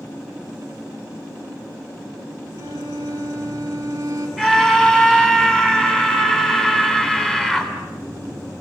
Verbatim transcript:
(no speech)